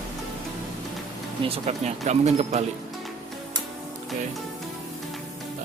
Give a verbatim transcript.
Ini soketnya, nggak mungkin kebalik. Oke.